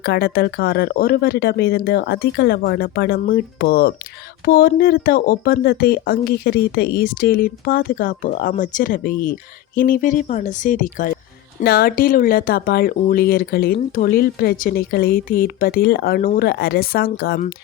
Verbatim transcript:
கடத்தல்காரர் ஒருவரிடமிருந்து அதிகளவான பணம் மீட்பு. போர் நிறுத்த ஒப்பந்தத்தை அங்கீகரித்த இஸ்ரேலின் பாதுகாப்பு அமைச்சரவை. இனி விரிவான செய்திகள். நாட்டில் உள்ள தபால் ஊழியர்களின் தொழில் பிரச்சினைகளை தீர்ப்பதில் அநூறு அரசாங்கம்